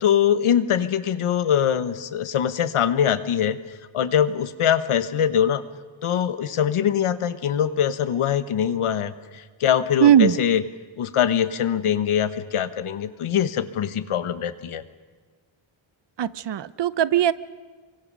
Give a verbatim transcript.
तो इन तरीके की जो अ, स समस्या सामने आती है और जब उस पे आप फैसले दो ना, तो समझ ही में नहीं आता है कि इन लोग पे असर हुआ है कि नहीं हुआ है। क्या वो फिर वो हुँ, हुँ। कैसे उसका रिएक्शन देंगे या फिर क्या करेंगे? तो ये सब थोड़ी-सी प्रॉब्लम रहती है। अच्छा, तो कभी